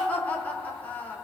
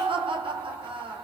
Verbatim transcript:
(no speech)